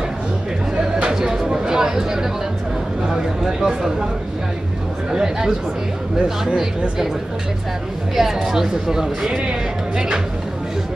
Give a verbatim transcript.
Ja, eu lembro da mudança. I just say, can't make mistakes before let's start. Yeah. Ready?